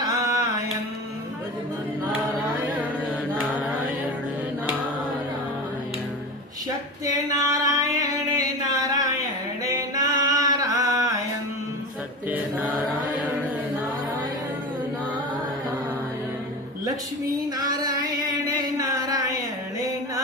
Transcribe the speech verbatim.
Narayan Narayan Narayan Narayan Satya Narayan Narayan Narayan Satya Narayan Narayan Narayan Lakshmi Narayan